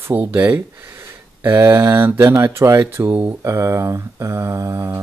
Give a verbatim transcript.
full day, and then I try to uh, uh,